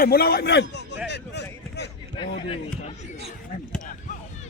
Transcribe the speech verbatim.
Mula Imran.